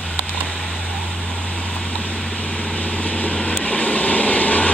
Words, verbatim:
(no speech)